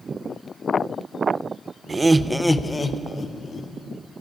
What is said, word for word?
(no speech)